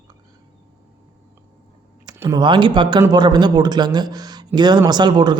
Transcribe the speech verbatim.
நம்ம வாங்கி பக்கன்னு போடுற அப்படி தான் போட்டுக்கலாங்க. இங்கே வந்து மசாலா போட்டிருக்காங்க.